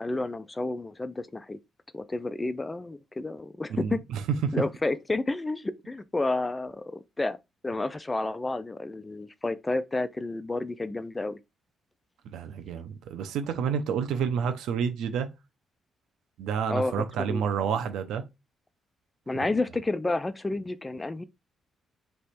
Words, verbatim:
قال له: "أنا مصوّر مسدس ناحية whatever إيه بقى وكده و" إمم. لو فاكر و وبتاع، لمّا قفشوا على بعض بقى الفايتاية بتاعة البار دي كانت جامدة أوي. لا، لا جامد. بس أنت كمان أنت قُلت فيلم هاكسو ريدج ده، ده أنا آه، اتفرّجت هاكسو عليه ريدج. مرّة واحدة ده. ما أنا عايز و أفتكر بقى هاكسو ريدج كان أنهي؟